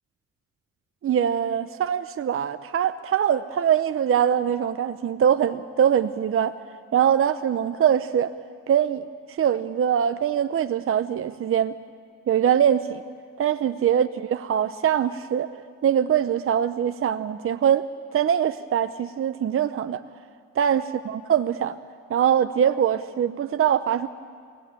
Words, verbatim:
也算是吧，他他们他们艺术家的那种感情都很都很极端。然后当时蒙克是跟是有一个跟一个贵族小姐之间有一段恋情，但是结局好像是那个贵族小姐想结婚，在那个时代其实挺正常的，但是蒙克不想，然后结果是不知道发生。